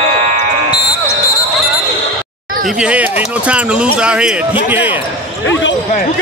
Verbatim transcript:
Keep your head. Ain't no time to lose our head. Keep your head. There you go.